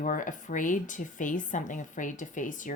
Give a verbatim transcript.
You're afraid to face something, afraid to face your